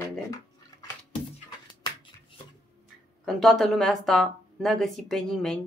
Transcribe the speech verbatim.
Că în toată lumea asta n-a găsit pe nimeni